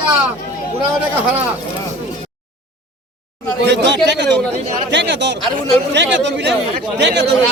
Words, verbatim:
টাকা দর টাকা দর টাকা দর